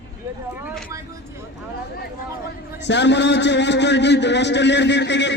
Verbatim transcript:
চার মনে হচ্ছে অস্ট্রেলিয়ার দিক থেকে